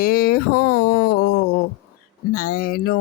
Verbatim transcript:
हो नैनों